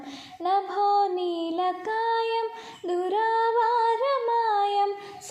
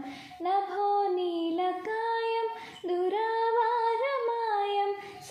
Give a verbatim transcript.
नभो नीलकायं दुरावारमायं